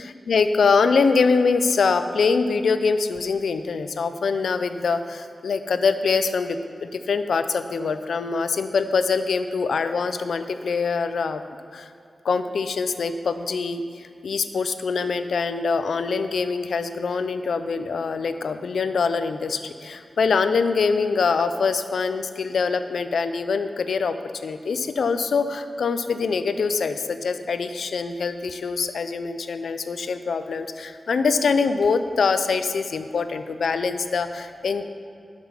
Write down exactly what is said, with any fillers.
Like uh, online gaming means uh, playing video games using the internet, so often uh, with uh, like other players from dif- different parts of the world, from uh, simple puzzle game to advanced multiplayer uh, competitions like P U B G, esports tournament, and uh, online gaming has grown into a bil- uh, like a billion dollar industry. While online gaming uh, offers fun, skill development, and even career opportunities, it also comes with the negative sides such as addiction, health issues, as you mentioned, and social problems. Understanding both uh, sides is important to balance the